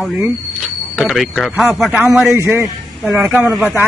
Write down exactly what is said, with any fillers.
पटामरी से लड़का मैंने बताया